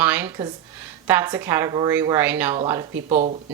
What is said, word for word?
mind, because that's a category where I know a lot of people